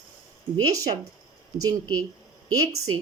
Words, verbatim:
वे शब्द जिनके एक से